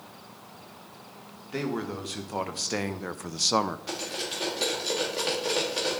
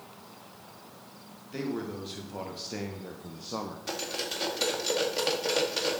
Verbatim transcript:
They were those who thought of staying there for the summer.